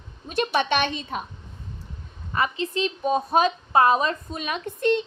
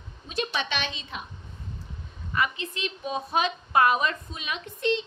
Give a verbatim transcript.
मुझे पता ही था आप किसी बहुत पावरफुल ना किसी